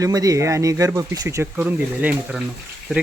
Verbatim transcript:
मध्ये आणि गर्भपिशवी चेक करून दिलेले आहे मित्रांनो. तर